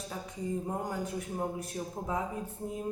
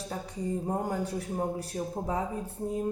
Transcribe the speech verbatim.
taki moment, żebyśmy mogli się pobawić z nim.